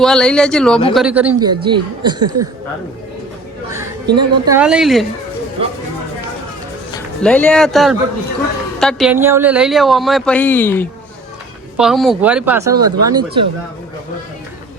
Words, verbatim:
આ લઈ લેજે લોબુ કરી કરીને ભેજી કિના કરતા આ લઈ લે લઈ લે તાર તાર ટેણિયા ઓલે લઈ લે અમે પછી પહ મુખવારી પાછળ વધવાની જ છે